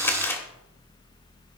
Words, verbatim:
(no speech)